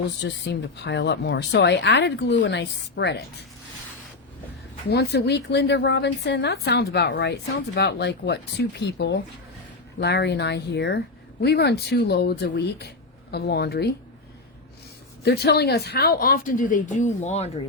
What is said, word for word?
just seem to pile up more. So I added glue and I spread it. Once a week, Linda Robinson. That sounds about right. Sounds about like what, two people, Larry and I here. We run two loads a week of laundry. They're telling us how often do they do laundry.